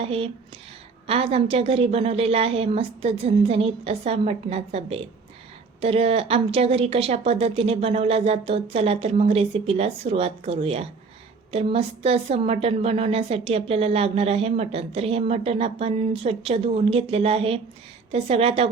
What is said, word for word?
आहे. आज आमच्या घरी बनवलेला आहे मस्त झणझणीत असा मटणाचा बेत. तर आमच्या घरी कशा पद्धतीने बनवला जातो, चला तर मग रेसिपीला सुरुवात करूया. तर मस्त असं मटण बनवण्यासाठी आपल्याला लागणार आहे मटण. तर हे मटण आपण स्वच्छ धुवून घेतलेलं आहे. तर सगळ्यात